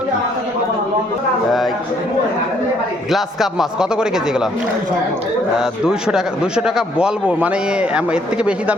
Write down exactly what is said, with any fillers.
Glass cup মাছ কত করে KG এগুলো? দুইশো টাকা। দুইশো টাকা বলবো মানে এর থেকে বেশি দাম